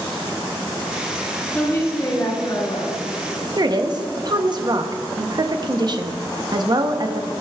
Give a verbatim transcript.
The least day after our wedding. Here it is, upon this rock, in perfect condition, as well as the